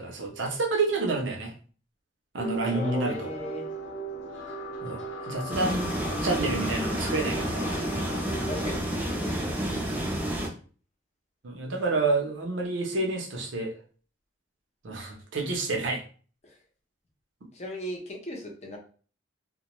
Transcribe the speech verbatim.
だからそう、雑談ができなくなるんだよね。あの、ライン になると。雑談チャンネルみたいなの作れないから。いや、だから、あんまり エスエヌエス として適してない。ちなみに研究室ってな